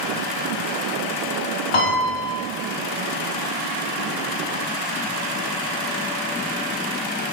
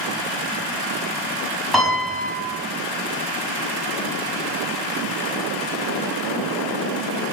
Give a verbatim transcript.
(no speech)